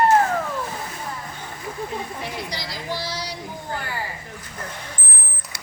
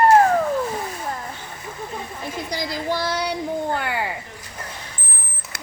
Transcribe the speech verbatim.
And she's gonna do one more.